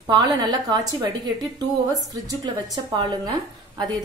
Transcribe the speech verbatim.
பாலை நல்லா காய்ச்சி வடிகட்டி டூ ஹவர்ஸ் ஃப்ரிட்ஜுக்குள்ள வச்ச பாலுங்க. அது